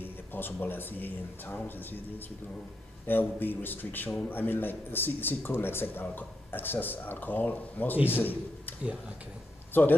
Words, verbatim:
a possible S E A in towns, S E As, you know, there will be restriction. I mean, like, C, C couldn't accept alcohol, access alcohol most easily. Yeah, okay. So